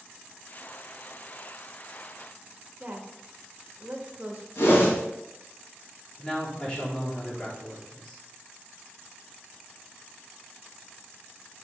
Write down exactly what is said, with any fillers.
Yes, let's close first. Now I shall know how the grapple workings.